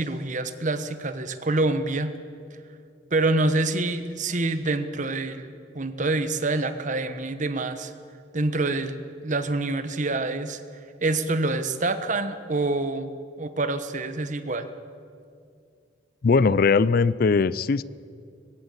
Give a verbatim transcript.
cirugías plásticas es Colombia, pero no sé si, si dentro del punto de vista de la academia y demás, dentro de las universidades, esto lo destacan o, o para ustedes es igual. Bueno, realmente sí